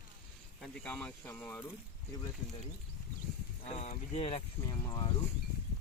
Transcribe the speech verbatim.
కంచి కామాక్షి అమ్మవారు, త్రిపుర సుందరి, విజయలక్ష్మి అమ్మవారు,